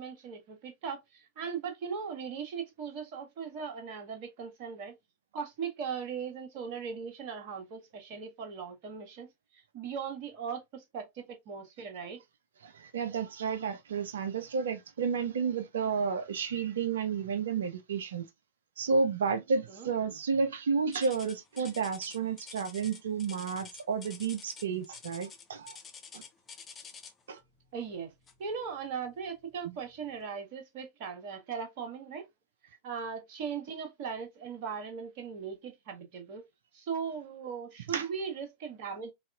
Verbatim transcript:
mentioned it would be tough. And but you know, radiation exposures also is a, another big concern, right? Cosmic uh, rays and solar radiation are harmful, especially for long-term missions beyond the Earth perspective atmosphere, right? Yeah, that's right. Actually, scientists are experimenting with the shielding and even the medications. So, but it's uh, still a huge uh, risk for the astronauts traveling to Mars or the deep space, right? Uh, yes. You know, another ethical question arises with trans uh, terraforming, right? Uh, changing a planet's environment can make it habitable. So, should we risk a damage?